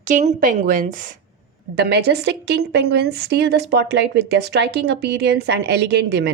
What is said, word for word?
King penguins. The majestic king penguins steal the spotlight with their striking appearance and elegant demeanor.